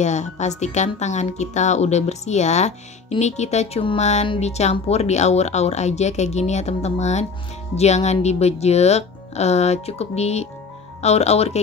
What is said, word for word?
Ya, pastikan tangan kita udah bersih ya. Ini kita cuman dicampur, diaur-aur aja kayak gini ya teman-teman. Jangan dibejek, uh, cukup diaur-aur kayak